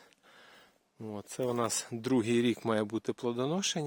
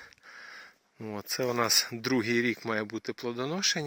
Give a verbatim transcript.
О, це у нас другий рік має бути плодоношення.